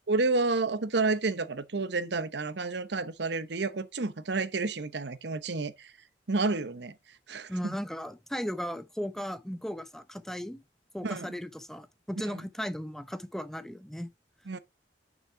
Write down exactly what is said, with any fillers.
俺は働いてんだから当然だみたいな感じの態度されると、いや、こっちも働いてるし、みたいな気持ちになるよね。まあなんか、態度が硬化、向こうがさ、硬い硬化さうん、れるとさ、こっちのうん、態度もまあ硬くはなるよね。うん。